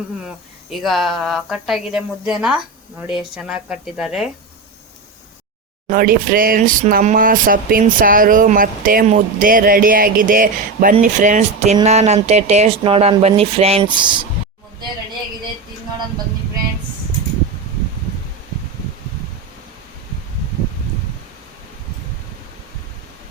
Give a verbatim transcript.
ಈಗ ಕಟ್ಟಾಗಿದೆ ಮುದ್ದೆನ ನೋಡಿ ಎಷ್ಟು ಚೆನ್ನಾಗಿ ಕಟ್ಟಿದ್ದಾರೆ ನೋಡಿ ಫ್ರೆಂಡ್ಸ್. ನಮ್ಮ ಸೊಪ್ಪಿನ ಸಾರು ಮತ್ತೆ ಮುದ್ದೆ ರೆಡಿ ಆಗಿದೆ. ಬನ್ನಿ ಫ್ರೆಂಡ್ಸ್ ತಿನ್ನೋಣಂತೆ, ಟೇಸ್ಟ್ ನೋಡೋಣ ಬನ್ನಿ ಫ್ರೆಂಡ್ಸ್. ಮುದ್ದೆ ರೆಡಿ ಆಗಿದೆ, ತಿನ್ನೋಣ ಬನ್ನಿ ಫ್ರೆಂಡ್ಸ್.